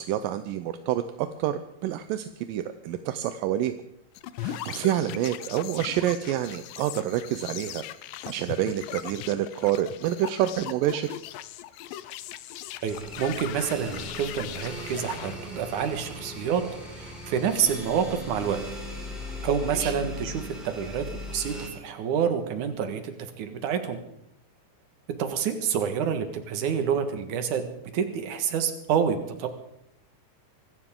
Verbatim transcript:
الشخصيات عندي مرتبط أكتر بالأحداث الكبيرة اللي بتحصل حواليهم. طب في علامات أو مؤشرات يعني أقدر أركز عليها عشان أبين التغيير ده للقارئ من غير شرح مباشر؟ طيب ممكن مثلا تفضل مركز على ردود أفعال الشخصيات في نفس المواقف مع الوقت، أو مثلا تشوف التغيرات البسيطة في الحوار وكمان طريقة التفكير بتاعتهم. التفاصيل الصغيرة اللي بتبقى زي لغة الجسد بتدي إحساس قوي بتطبق.